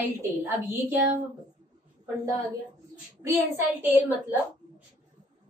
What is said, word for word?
Tell. अब ये क्या फंडा आ गया? प्रीहेंसाइल टेल मतलब